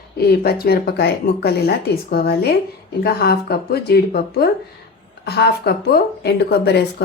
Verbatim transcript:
ఈ పచ్చిమిరపకాయ ముక్కలు ఇలా తీసుకోవాలి. ఇంకా హాఫ్ కప్పు జీడిపప్పు, హాఫ్ కప్పు ఎండు కొబ్బరి వేసుకోవాలి.